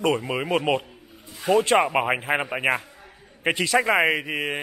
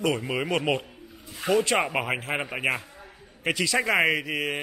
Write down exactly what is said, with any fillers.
đổi mới một một, hỗ trợ bảo hành hai năm tại nhà. Cái chính sách này thì